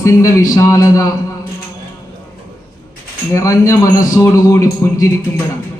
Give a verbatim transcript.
ിന്റെ വിശാലത നിറഞ്ഞ മനസ്സോടുകൂടി പുഞ്ചിരിക്കുമ്പോഴാണ്.